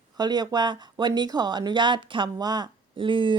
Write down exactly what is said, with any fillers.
เขาเรียกว่าวันนี้ขออนุญาตคำว่าเรือ